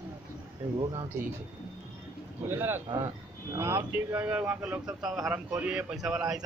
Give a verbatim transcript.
वो काम ठीक है। हाँ ठीक है, वहाँ का लोग सब हरामखोरी है, पैसा वाला